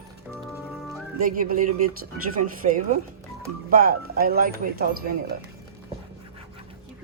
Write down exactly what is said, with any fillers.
They give a little bit different flavor, but I like without vanilla.